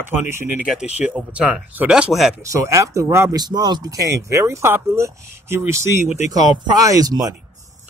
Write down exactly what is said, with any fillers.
punished, and then they got their shit overturned. So that's what happened. So after Robert Smalls became very popular, he received what they call prize money.